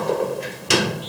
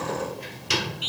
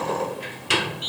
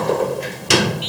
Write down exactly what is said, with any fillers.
(no speech)